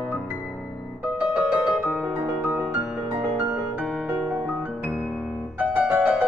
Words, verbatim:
(no speech)